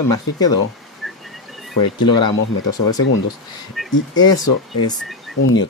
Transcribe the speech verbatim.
más que quedó fue kilogramos metros sobre segundos, y eso es un newton.